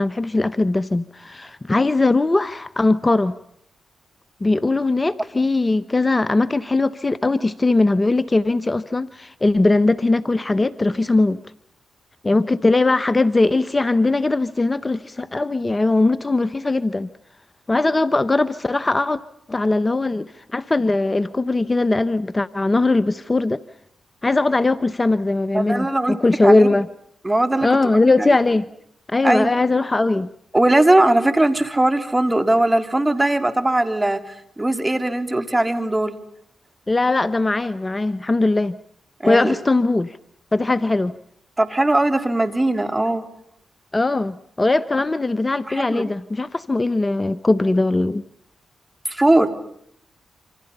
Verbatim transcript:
ما بحبش الاكل الدسم. عايزه اروح انقره، بيقولوا هناك في كذا اماكن حلوه كتير قوي تشتري منها. بيقولك يا بنتي اصلا البراندات هناك والحاجات رخيصه موت. يعني ممكن تلاقي بقى حاجات زي ال سي عندنا كده، بس هناك رخيصه قوي، يعني عملتهم رخيصه جدا. وعايزه اجرب اجرب الصراحه اقعد على اللي هو ال- عارفه ال- الكوبري كده اللي قال بتاع نهر البوسفور ده. عايزه اقعد عليه واكل سمك زي ما ما ده بيعملوا، اللي انا قلت واكل لك عليه. شاورما. ما هو ده اللي كنت اه ده بقول اللي لك قلتي عليه. عليه. ايوه ايوه، ايوه. عايزه اروح قوي. ولازم على فكره نشوف حوار الفندق ده، ولا الفندق ده هيبقى تبع ال- الويز اير اللي انتي قلتي عليهم دول. لا لا، ده معاه معاه الحمد لله. ويبقى في يعني اسطنبول، فدي حاجه حلوه. طب حلو قوي، ده في المدينه اه. اه قريب كمان من البتاع اللي بتقولي عليه حلو. ده، مش عارفه اسمه ايه الكوبري ده ولا. فور.